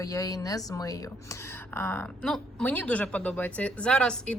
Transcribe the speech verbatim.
Я її не змию. А, ну, мені дуже подобається. Зараз і